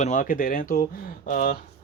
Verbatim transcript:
बनवा के दे रहे हैं, तो आ,